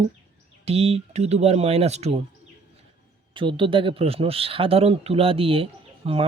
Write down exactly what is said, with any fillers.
T to the power minus two. চোদ্দো দাগে প্রশ্ন, সাধারণ তুলা দিয়ে